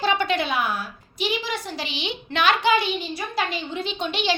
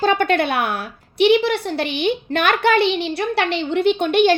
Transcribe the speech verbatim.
புறப்பட்டுடலாம். திரிபுர சுந்தரி நாற்காலியினின்றும் தன்னை உருவிக்கொண்டு